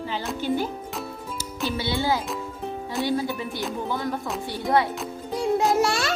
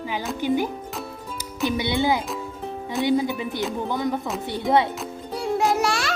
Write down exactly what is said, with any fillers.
ไหนลองกินดิกินไปเรื่อยๆแล้วนี่มันจะเป็นสีชมพูเพราะมันผสมสีด้วยกินไปแล้ว